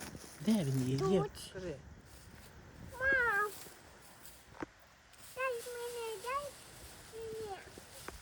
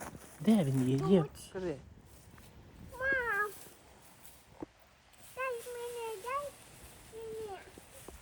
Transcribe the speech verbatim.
Де він є? Є. Скажи.